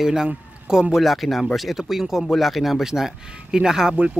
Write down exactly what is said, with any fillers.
ng combo lucky numbers. Ito po yung combo lucky numbers na hinahabol po